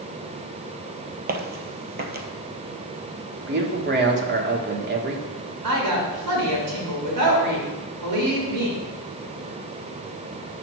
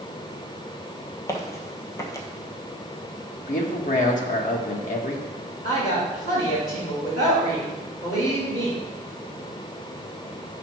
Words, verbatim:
Beautiful grounds are open every... I got plenty of people without reading, believe me.